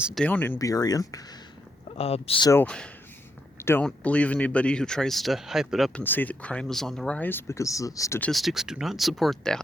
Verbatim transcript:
down in Burien. Uh, so don't believe anybody who tries to hype it up and say that crime is on the rise, because the statistics do not support that.